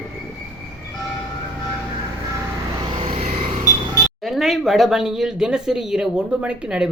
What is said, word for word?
சென்னை வடபழனியில் தினசரி இரவு ஒன்பது மணிக்கு நடைபெறும்